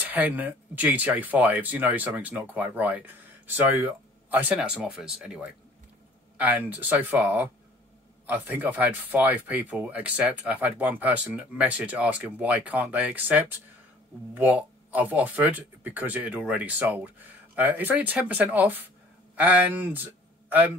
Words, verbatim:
ten G T A fives, you know something's not quite right. So I sent out some offers anyway. And so far, I think I've had five people accept. I've had one person message asking why can't they accept what I've offered because it had already sold. Uh, it's only ten percent off, and um,